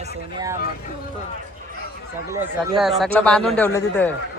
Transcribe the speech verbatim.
सोन्या सगळं सगळं बांधून ठेवलं तिथं.